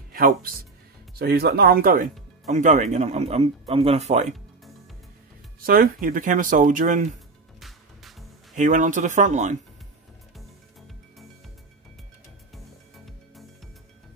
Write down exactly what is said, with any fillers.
helps. So he was like, no, I'm going. I'm going and I'm, I'm, I'm, I'm going to fight. So he became a soldier and he went onto the front line.